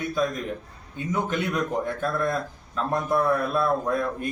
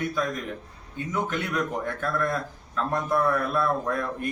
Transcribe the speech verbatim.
ಕಲಿತಾ ಇದ್ದೀವಿ, ಇನ್ನೂ ಕಲಿಬೇಕು. ಯಾಕಂದ್ರೆ ನಮ್ಮಂತ ಎಲ್ಲ ವಯ